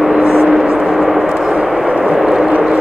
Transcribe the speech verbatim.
(no speech)